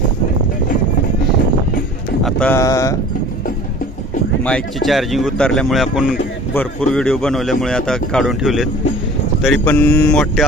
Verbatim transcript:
आता माईकची चार्जिंग उतरल्यामुळे आपण भरपूर व्हिडिओ बनवल्यामुळे आता काढून ठेवलेत, तरी पण मोठ्या